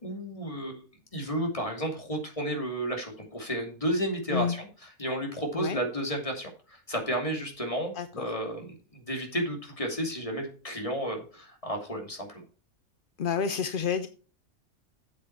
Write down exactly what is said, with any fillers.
où, heu, il veut par exemple retourner le la chose. Donc on fait une deuxième Mmh. itération et on lui propose la Ouais. deuxième version. Ça permet justement, D'accord. hem, d'éviter de tout casser si jamais le client, heu, a un problème simplement. Bah, ouais, c'est ce que j'allais di